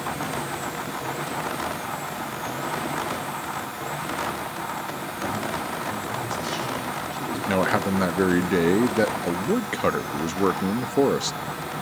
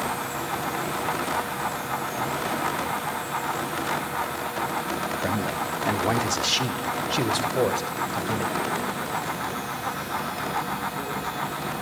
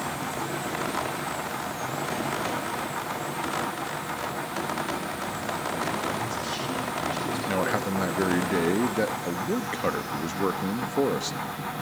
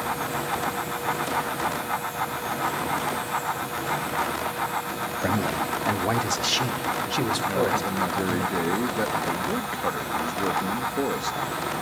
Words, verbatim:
And white as a sheet. She was. Now it happened that very day that a woodcutter was working in the forest.